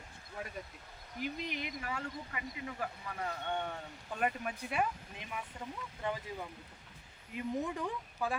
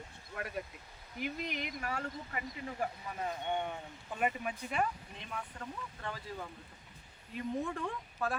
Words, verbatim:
వడగట్టి, ఇవి నాలుగు కంటిన్యూగా మన పొల్లటి మజ్జిగ, నేమాస్త్రము, ద్రవజీవామృతం, ఈ మూడు పద